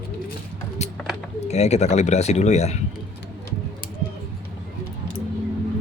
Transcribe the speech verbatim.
Oke, kita kalibrasi dulu ya.